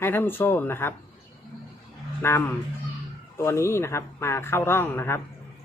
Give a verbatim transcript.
ให้ท่านผู้ชมนะครับนำตัวนี้นะครับมาเข้าร่องนะครับ